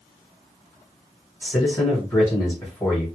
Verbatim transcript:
Citizen of Britain is before you.